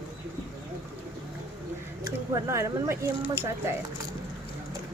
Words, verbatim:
กินขวดหน่อยแล้วมันไม่อิ่มไม่สะใจ